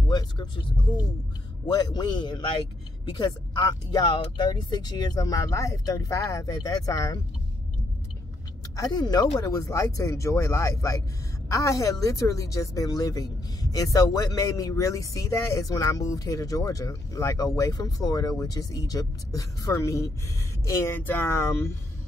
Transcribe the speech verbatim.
what scriptures, who, what, when, like, because y'all, thirty-six years of my life, thirty-five at that time, I didn't know what it was like to enjoy life. Like, I had literally just been living. And so what made me really see that is when I moved here to Georgia, like away from Florida, which is Egypt for me. And um